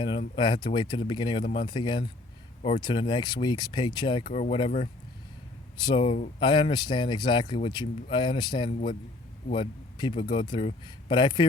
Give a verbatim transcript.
and I have to wait to the beginning of the month again, or to the next week's paycheck or whatever. So I understand exactly what you, I understand what, what people go through, but I fear